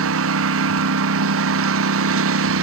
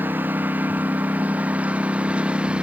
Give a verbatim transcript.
(no speech)